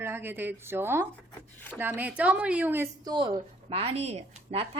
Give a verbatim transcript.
하게 됐죠. 그 다음에 점을 이용해서 또 많이 나타